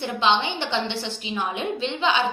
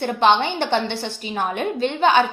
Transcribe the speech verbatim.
சிறப்பாக இந்த கந்த சஷ்டி நாளில் வில்வ